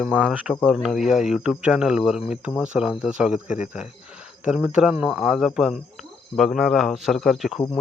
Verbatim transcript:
Maharashtra corner या YouTube चॅनलवर मी तुम्हा सर्वांचं स्वागत करीत आहे। तर मित्रांनो, आज आपण बघणार आहोत सरकारची खूप